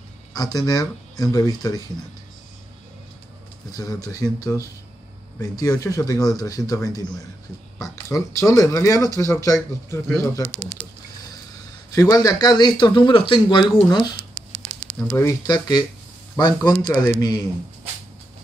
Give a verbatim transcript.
a tener en revista original. Este es el trescientos veintiocho, yo tengo del trescientos veintinueve. Pack. Son, son en realidad los tres objects, los tres primeros uh-huh. objects juntos. Yo igual de acá, de estos números, tengo algunos en revista que van en contra de mi